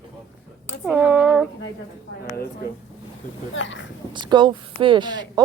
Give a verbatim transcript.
Let's see how many we can identify. All right, let's go. Let's go fish.